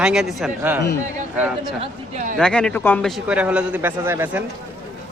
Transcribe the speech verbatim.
ভাঙা দিচ্ছেন? আচ্ছা, দেখেন একটু কম বেশি করে হলে যদি বেচা যায় বেচেন।